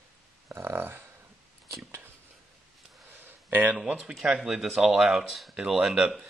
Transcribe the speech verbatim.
uh, cubed. And once we calculate this all out, it'll end up